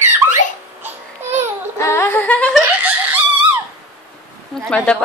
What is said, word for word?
Ada